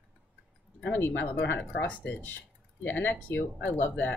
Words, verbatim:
I'm gonna need my learn how to cross stitch. Yeah, isn't that cute? I love that.